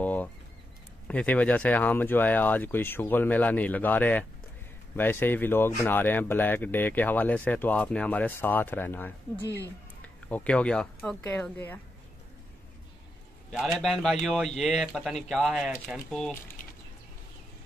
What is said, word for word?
तो इसी वजह से हम जो है आज कोई शुगल मेला नहीं लगा रहे हैं, वैसे ही व्लॉग बना रहे हैं ब्लैक डे के हवाले से। तो आपने हमारे साथ रहना है जी। ओके हो गया? ओके हो गया। प्यारे बहन भाइयों, ये पता नहीं क्या है, शैम्पू